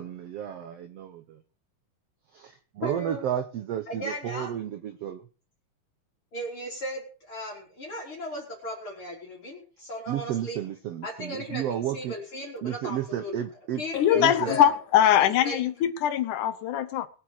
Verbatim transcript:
Yeah, I know that. Veronica is a she's a poor individual. You you said um you know you know what's the problem here, you know, been so honestly listen, listen, I think listen. You are working. Listen, listen. If, if, you guys listen, talk, uh, Anyanya, you keep cutting her off. Let her talk.